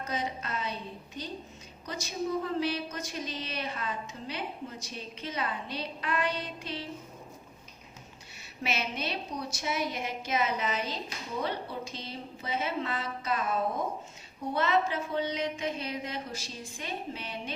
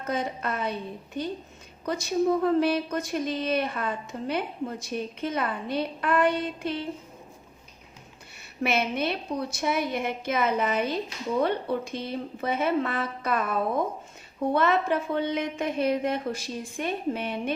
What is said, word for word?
कर आई थी, कुछ मुँह में कुछ लिए हाथ में मुझे खिलाने आई थी। मैंने पूछा यह क्या लाई, बोल उठी वह माँ काओ। हुआ प्रफुल्लित हृदय खुशी से मैंने